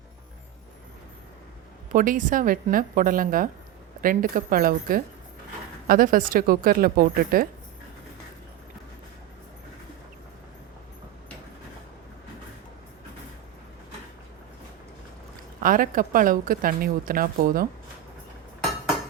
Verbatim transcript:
பொடிசாக வெட்டின புடலங்காய் ரெண்டு கப் அளவுக்கு, அதை ஃபஸ்ட்டு குக்கரில் போட்டுட்டு அரை கப் அளவுக்கு தண்ணி ஊற்றினா போதும்.